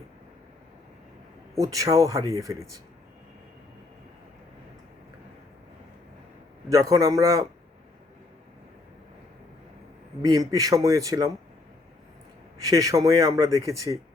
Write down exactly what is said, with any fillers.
উৎসাহ হারিয়ে ফেলেছি। যখন আমরা বিএনপির সময়ে ছিলাম, সে সময়ে আমরা দেখেছি